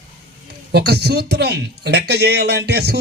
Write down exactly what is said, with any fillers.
ఒక సూత్రం లెక్క చేయాలంటే